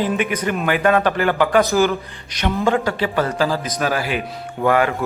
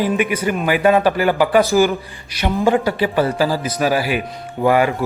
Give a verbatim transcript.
हिंद केसरी मैदानात आपल्याला बकासूर शंभर टक्के पलताना दिसणार आहे. वार